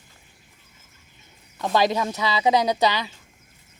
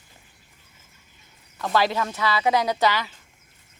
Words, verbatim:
เอาใบไปทำชาก็ได้นะจ๊ะ